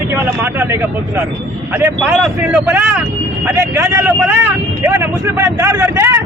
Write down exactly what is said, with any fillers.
వాళ్ళ మాట్లాడలేకపోతున్నారు. అదే పాల శ్రేణి లోపల, అదే గాజా లోపల ఏమైనా ముస్లిం పైన దాడి కడితే